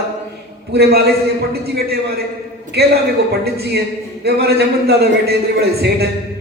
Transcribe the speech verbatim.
पूरे वाले से पंडित जी बैठे हमारे, केला में वो पंडित जी हैं, वे हमारे जमन दादा बैठे इतने बड़े सेठ हैं।